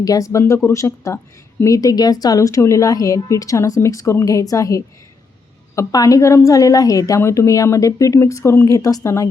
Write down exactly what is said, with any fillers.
Gas बंद करू शकता. मी ते गॅस चालूच ठेवलेला आहे. पीठ छान असं मिक्स करून घ्यायचं आहे. पाणी गरम झालेलं आहे त्यामुळे तुम्ही यामध्ये पीठ मिक्स करून घेत असताना